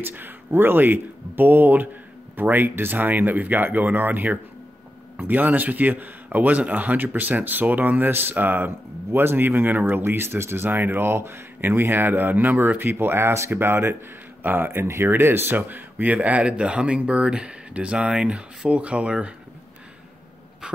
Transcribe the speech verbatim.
Really bold, bright design that we've got going on here. To be honest with you, I wasn't one hundred percent sold on this. Uh, wasn't even going to release this design at all. And we had a number of people ask about it. Uh, and here it is. So we have added the hummingbird design, full color